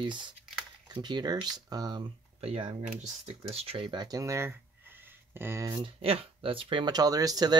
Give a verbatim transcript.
these computers. Um, but yeah, I'm going to just stick this tray back in there. And yeah, that's pretty much all there is to this.